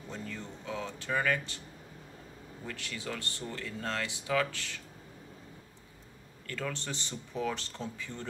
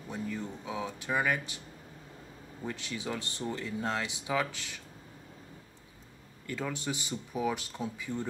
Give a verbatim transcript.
when you uh, turn it, which is also a nice touch. It also supports computer